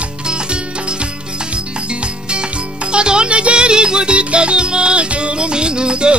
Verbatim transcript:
I don't need to go to the